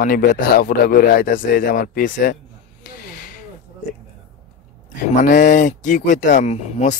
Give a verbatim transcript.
পানি বেতারা পুরা করে আইতাছে এই যে আমার পিছে মানে কি কইতাম